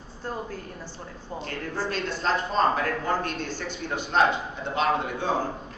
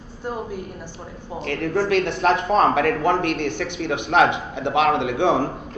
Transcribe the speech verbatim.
still be in a solid form. It, it will be in the sludge form, but it won't be the six feet of sludge at the bottom of the lagoon.